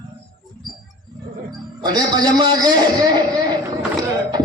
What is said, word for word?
Pakai pajama ke?